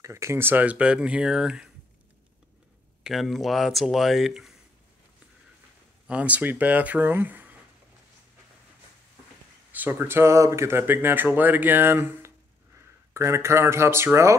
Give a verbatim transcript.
Got a king size bed in here. Again, lots of light. Ensuite bathroom. Soaker tub, get that big natural light again. Granite countertops throughout.